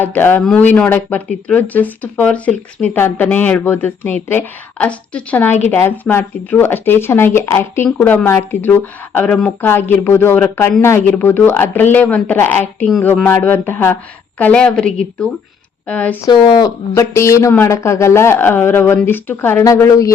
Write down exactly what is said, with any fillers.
Movie ನೋಡಕ್ ಬರ್ತಿದ್ರು. Just for silk Smita ಅಂತಾನೆ ಹೇಳ್ಬೋದು ಸ್ನೇಹಿತರೆ. ಅಷ್ಟು ಚೆನ್ನಾಗಿ ಡ್ಯಾನ್ಸ್ ಮಾಡ್ತಿದ್ರು, ಅಷ್ಟೇ ಚೆನ್ನಾಗಿ ಆಕ್ಟಿಂಗ್ ಕೂಡ ಮಾಡ್ತಿದ್ರು. ಅವರ ಮುಖ ಆಗಿರ್ಬೋದು, ಅವರ ಕಣ್ಣಾಗಿರ್ಬೋದು, ಅದರಲ್ಲೇ ಒಂಥರ ಆಕ್ಟಿಂಗ್ ಮಾಡುವಂತಹ ಕಲೆ ಅವರಿಗಿತ್ತು. ಸೊ ಬಟ್ ಏನು ಮಾಡೋಕ್ಕಾಗಲ್ಲ, ಅವರ ಒಂದಿಷ್ಟು ಕಾರಣಗಳು